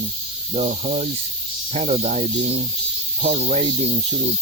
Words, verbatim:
the horse paradising, parading through